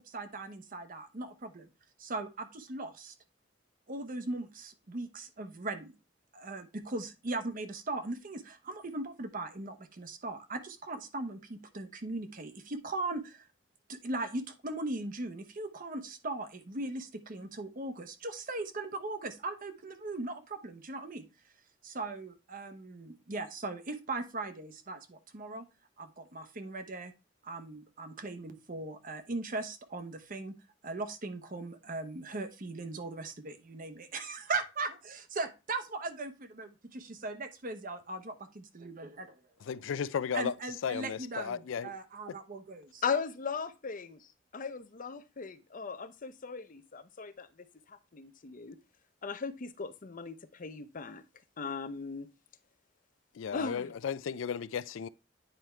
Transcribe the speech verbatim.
upside down, inside out, not a problem. So I've just lost all those months, weeks of rent uh, because he hasn't made a start. And the thing is, I'm not even bothered about him not making a start. I just can't stand when people don't communicate. If you can't, like, you took the money in June, if you can't start it realistically until August, just say it's going to be August. I'll open the room, not a problem. Do you know what I mean? So, um, yeah, so if by Friday, so that's what, tomorrow, I've got my thing ready, I'm, I'm claiming for uh, interest on the thing, uh, lost income, um, hurt feelings, all the rest of it, you name it. So that's what I'm going through at the moment, Patricia. So next Thursday, I'll, I'll drop back into the room. And, and, I think Patricia's probably got and, a lot to say on this, you know, but I, yeah. Uh, how that one goes. I was laughing. I was laughing. Oh, I'm so sorry, Lisa. I'm sorry that this is happening to you. And I hope he's got some money to pay you back. Um, yeah, oh. I don't think you're going to be getting